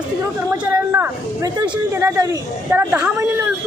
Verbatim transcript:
कर्मचाऱ्यांना वेतनश्रेणी देण्यात यावी, त्याला दहा महिने